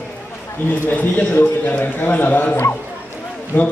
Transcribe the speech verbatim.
y mis mejillas a los que me arrancaban la barba. No